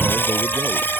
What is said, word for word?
as they would go.